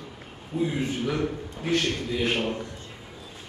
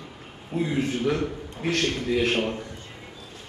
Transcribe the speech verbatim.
bu yüzyılı bir şekilde yaşamak.